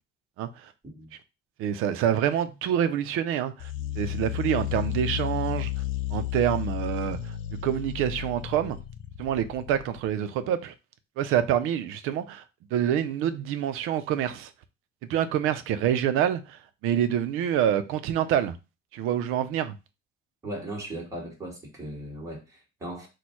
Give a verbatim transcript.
hein. Et ça, ça a vraiment tout révolutionné, hein. C'est c'est de la folie en termes d'échanges, en termes euh, de communication entre hommes, justement les contacts entre les autres peuples. Tu vois, ça a permis justement de donner une autre dimension au commerce. C'est plus un commerce qui est régional, mais il est devenu euh, continental. Tu vois où je veux en venir? Ouais, non, je suis d'accord avec toi, c'est que, ouais.